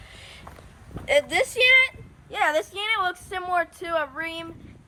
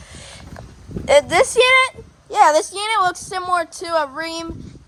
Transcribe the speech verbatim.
Uh, this unit, yeah, this unit looks similar to a Rheem